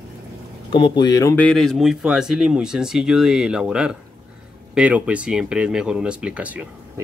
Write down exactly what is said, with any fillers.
Como pudieron ver, es muy fácil y muy sencillo de elaborar, pero pues siempre es mejor una explicación.